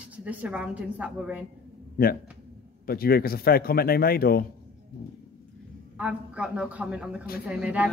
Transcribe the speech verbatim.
to the surroundings that we're in. Yeah. But do you think it's a fair comment they made, or? I've got no comment on the comments they made.